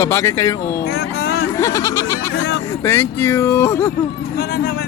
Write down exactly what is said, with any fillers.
Babagay kayo, oh. Thank you.